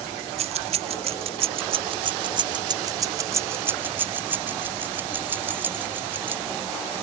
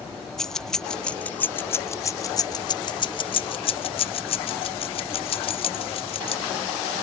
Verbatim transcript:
(no speech)